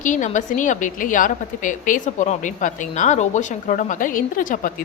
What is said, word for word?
இன்னைக்கு நம்ம சினி அப்டேட்ல யாரை பற்றி பே பேச போகிறோம் அப்படின்னு பார்த்தீங்கன்னா ரோபோ சங்கரோட மகள் இந்திரஜா பற்றி